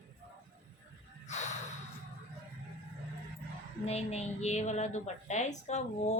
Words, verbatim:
नहीं नहीं, ये वाला दुपट्टा है इसका, वो